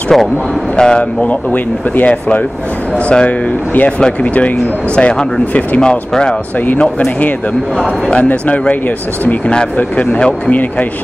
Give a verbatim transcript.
strong, um, well not the wind but the airflow, so the airflow could be doing say one hundred fifty miles per hour, so you're not going to hear them, and there's no radio system you can have that can help communication